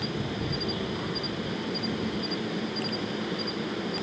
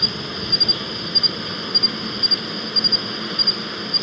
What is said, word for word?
(no speech)